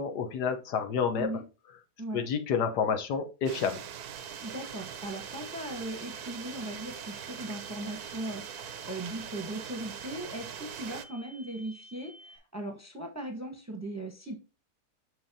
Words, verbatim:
au final, ça revient au même, Ouais. je me Ouais. dis que l'information est fiable. D'accord. Alors quand tu as, heu, utilisé, on va dire, ces sources d'informations, heu heu, dites d'autorité, est-ce que tu vas quand même vérifier, alors soit par exemple sur des, heu, sites